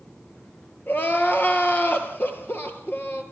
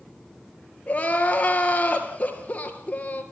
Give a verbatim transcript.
(no speech)